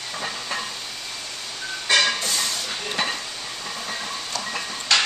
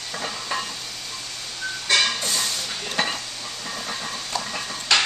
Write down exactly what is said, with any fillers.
(no speech)